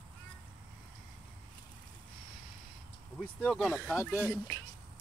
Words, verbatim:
Are we still gonna pad that?